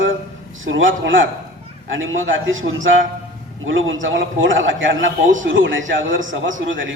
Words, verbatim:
सुरुवात होणार आणि मग आतिश उंचा गुलब उंचा मला फोन आला की अण्णा पाऊस सुरू होण्याच्या अगोदर सभा सुरू झाली.